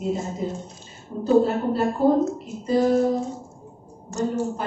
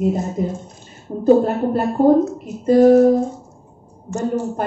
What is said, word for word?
dia dah ada. Untuk pelakon-pelakon, kita belum